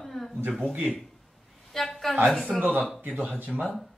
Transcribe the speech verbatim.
음. 이제 목이 약간 안 쓴 것 같기도 하지만